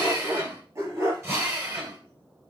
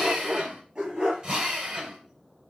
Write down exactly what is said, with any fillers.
(no speech)